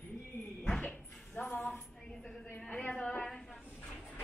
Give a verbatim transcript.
どうもありがとうございます。ありがとうございました。